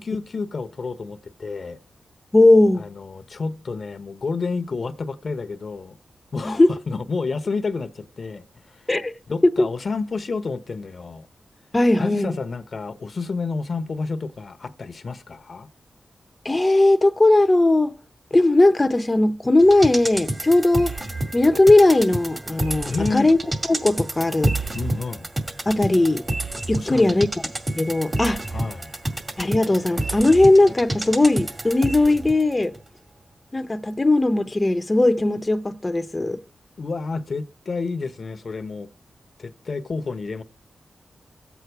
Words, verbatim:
級休暇を取ろうと思ってて、おお。あの、ちょっとね、もうゴールデンウィーク終わったばっかりだけど、もう、あの、もう休みたくなっちゃって、どっかお散歩しようと思ってんのよ。はいあずさはい。さんなんかおすすめのお散歩場所とかあったりしますか？えー、どこだろう。でもなんか私、あの、この前、ちょうど、みなとみらいの、あの、うん。赤レンガ倉庫とかあるうんうん。あたり、ゆっくりおしゃれ。歩いたんですけど、あ、はい。ありがとうございます。あの辺なんかやっぱすごい海沿いで、なんか建物も綺麗ですごい気持ちよかったです。うわー、絶対いいですね。それも。絶対候補に入れます。